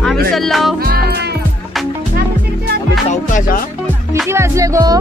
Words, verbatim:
आम्ही चाललो. आम्ही सावकाश. किती वाजले गो?